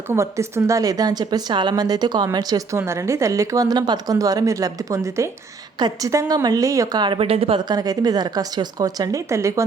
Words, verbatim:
వర్తిస్తుందా లేదా అని చెప్పేసి చాలామంది అయితే కామెంట్స్ చేస్తూ ఉన్నారండి. తల్లికి వందనం పథకం ద్వారా మీరు లబ్ధి పొందితే ఖచ్చితంగా మళ్ళీ ఈ యొక్క ఆడబిడ్డ పథకానికి అయితే మీరు దరఖాస్తు చేసుకోవచ్చండి. తల్లికి